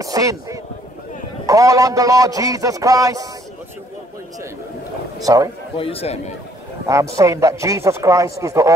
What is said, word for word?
sin. Call on the Lord Jesus Christ. What's your, what, what are you saying, man? Sorry? What are you saying, mate? I'm saying that Jesus Christ is the